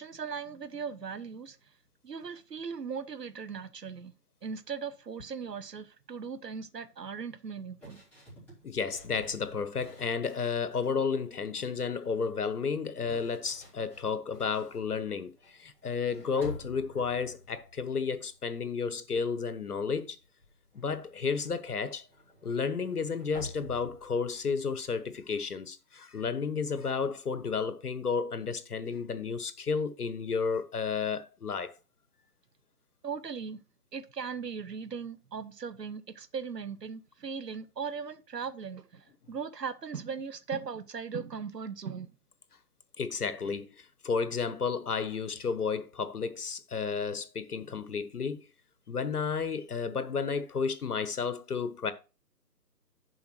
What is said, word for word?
aligned with your values, you will feel motivated naturally instead of forcing yourself to do things that aren't meaningful. Yes, that's the perfect and uh, overall intentions and overwhelming. Uh, let's uh, talk about learning. Uh, growth requires actively expanding your skills and knowledge. But here's the catch: learning isn't just about courses or certifications. Learning is about for developing or understanding the new skill in your uh, life. Totally. It can be reading, observing, experimenting, feeling, or even traveling. Growth happens when you step outside your comfort zone. Exactly. For example, I used to avoid public uh, speaking completely. When I, uh, but when I pushed myself to practice